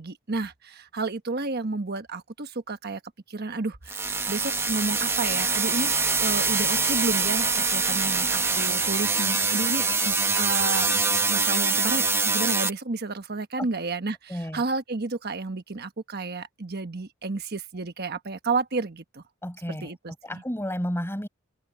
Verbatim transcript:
Gi nah, hal itulah yang membuat aku tuh suka kayak kepikiran, "Aduh, besok ngomong apa ya? Aduh ini, eee, udah oke belum ya persiapannya yang aku tulis nih? Aduh ini, eee, masalah yang kemarin gimana ya, besok bisa terselesaikan nggak ya?" Nah, Oke. hal-hal kayak gitu, Kak, yang bikin aku kayak jadi anxious, jadi kayak apa ya, khawatir gitu. Oke Seperti itu oke, sih. aku mulai memahami